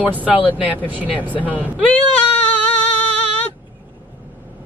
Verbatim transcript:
More solid nap if she naps at home. Mila!